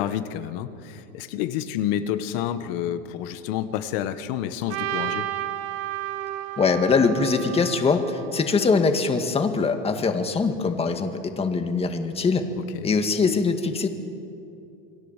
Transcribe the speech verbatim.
vite quand même, hein. Est-ce qu'il existe une méthode simple, heu, pour justement passer à l'action, mais sans se décourager? Ouais, bah là, le plus efficace, tu vois, c'est de choisir une action simple à faire ensemble, comme par exemple éteindre les lumières inutiles, OK. et aussi essayer de te fixer